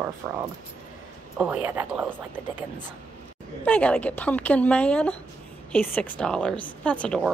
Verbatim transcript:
Our frog. Oh yeah, that glows like the dickens. I gotta get Pumpkin Man. He's six dollars. That's adorable.